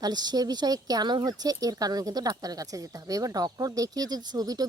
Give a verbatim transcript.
তাহলে সে বিষয়ে কেন হচ্ছে এর কারণে কিন্তু ডাক্তারের কাছে যেতে হবে। এবার ডক্টর দেখিয়ে যদি ছবি